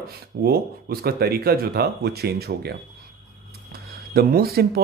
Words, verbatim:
वो उसका तरीका जो था वो चेंज हो गया। The most important